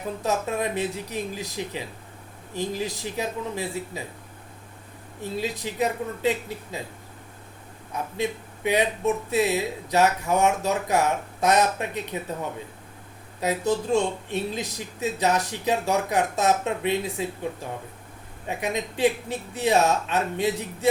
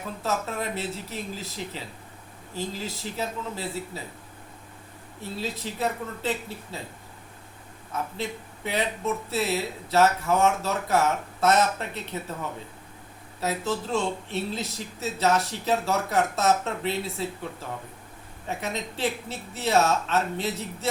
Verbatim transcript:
এখন তো আপনারা ম্যাজিকে ইংলিশ শিখেন, ইংলিশ শেখার কোনো ম্যাজিক নাই, ইংলিশ শেখার কোনো টেকনিক নাই। আপনি পেট ভরতে যা খাওয়ার দরকার তাই আপনাকে খেতে হবে। তাই তদ্রূপ ইংলিশ শিখতে যা শেখার দরকার তা আপনার ব্রেইনে সেট করতে হবে। এখানে টেকনিক দিয়া আর ম্যাজিক দিয়া